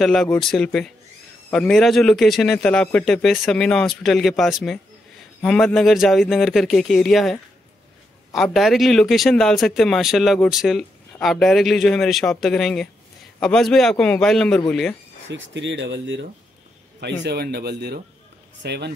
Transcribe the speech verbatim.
माशाल्लाह good cell पे। और मेरा जो लोकेशन है तालाब कट्टे पे समीना हॉस्पिटल के पास में मोहम्मद नगर जावेद नगर करके एक एरिया है। आप डायरेक्टली लोकेशन डाल सकते हैं माशाल्लाह गुड सेल। आप डायरेक्टली जो है मेरे शॉप तक रहेंगे। अब्बास भाई आपका मोबाइल नंबर बोलिए। Six three double zero five seven double zero seven